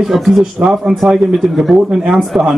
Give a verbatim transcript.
ob diese Strafanzeige mit dem gebotenen Ernst behandelt.